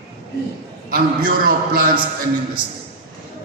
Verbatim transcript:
ang Bureau of Plans and Industry.